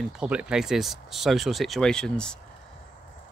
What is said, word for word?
in public places, social situations,